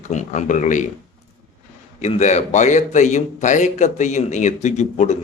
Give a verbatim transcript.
அன்பர்களே, இந்த பயத்தையும் தயக்கத்தையும் நீங்கள் தூக்கி போடுங்க.